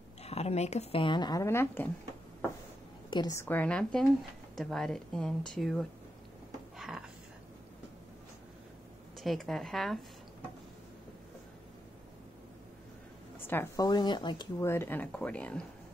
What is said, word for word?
How to make a fan out of a napkin. Get a square napkin, divide it into half. Take that half, start folding it like you would an accordion.